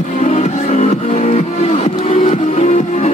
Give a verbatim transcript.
(no speech)